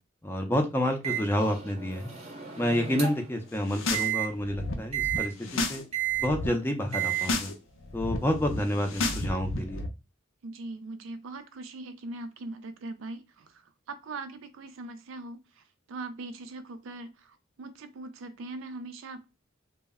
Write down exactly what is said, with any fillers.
और बहुत कमाल के सुझाव आपने दिए हैं। मैं यकीनन देखिए इस पे अमल करूँगा और मुझे लगता है इस परिस्थिति से बहुत जल्दी बाहर आ पाऊँगा। तो बहुत-बहुत धन्यवाद इन सुझावों के लिए। जी, मुझे बहुत खुशी है कि मैं आपकी मदद कर पाई। आपको आगे भी कोई समस्या हो, तो आप बेझिझक होकर मुझसे पूछ सकते हैं। मैं हमेशा